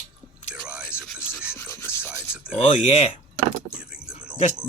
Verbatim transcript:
Their eyes are positioned on the sides of their oh, heads, yeah. Giving them an Just